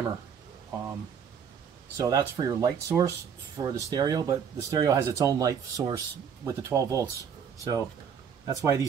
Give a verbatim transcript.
Um, so that's for your light source for the stereo, but the stereo has its own light source with the twelve volts. So that's why these